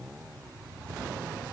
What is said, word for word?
(no speech)